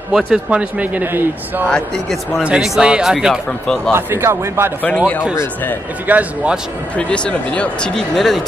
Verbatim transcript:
What's his punishment gonna be? So I think it's one of these socks I we got from Foot Locker. I think I win by default. Putting it over his head. If you guys watched previous in a video, T D literally